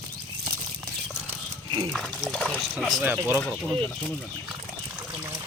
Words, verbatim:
বড় করো